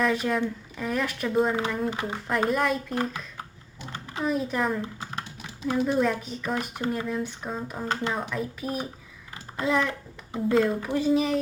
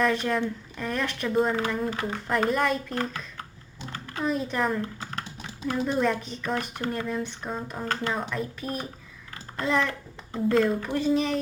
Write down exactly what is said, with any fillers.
W razie jeszcze byłem na niku Firelipik. No i tam był jakiś gościu, nie wiem skąd on znał I P, ale był później.